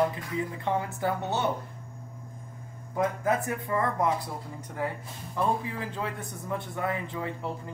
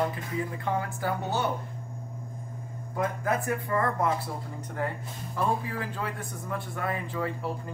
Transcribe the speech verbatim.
Can be in the comments down below. But that's it for our box opening today. I hope you enjoyed this as much as I enjoyed opening